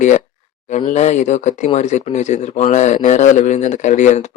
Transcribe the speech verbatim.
கரடியை. கண்ணில் ஏதோ கத்தி மாதிரி செட் பண்ணி வச்சுருந்துருப்பாங்கள, நேராக அதில் விழுந்து அந்த கரடி இறந்து